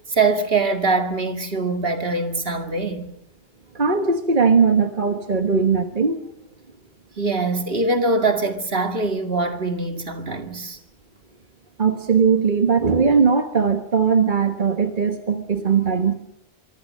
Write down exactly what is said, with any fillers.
Self care that makes you better in some way. Can't just be lying on the couch or doing nothing. Yes, even though that's exactly what we need sometimes. Absolutely, but we are not uh, taught that uh, it is okay sometimes.